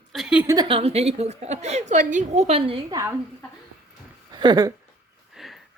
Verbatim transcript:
ถามอะไรอยู่ครับคนยิ่งอ้วนยิ่งถาม